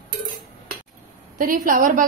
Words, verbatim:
तर ही फ्लावर